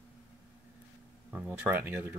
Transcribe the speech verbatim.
And we'll try it in the other direction.